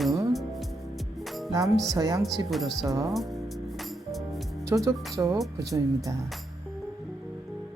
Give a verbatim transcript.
남서양집으로서 조족조 구조입니다.